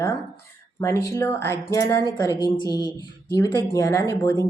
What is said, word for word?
మనిషిలో అజ్ఞానాన్ని తొలగించి జీవిత జ్ఞానాన్ని బోధించే